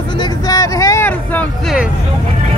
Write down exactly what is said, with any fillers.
Some niggas had to have or some shit.